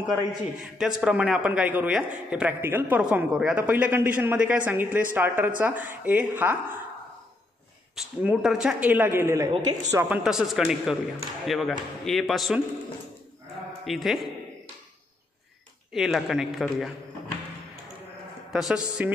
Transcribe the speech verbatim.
करायची, त्याचप्रमाणे आपण काय करूया, हे प्रॅक्टिकल परफॉर्म करूया. आता पहिल्या कंडिशनमध्ये काय सांगितले, स्टार्टरचा ए हा मोटरच्या एला गेलेला आहे. ओके, सो आपण तसंच कनेक्ट करूया. हे बघा, ए पासून इथे एला कनेक्ट करूया. तसंच सिमिलर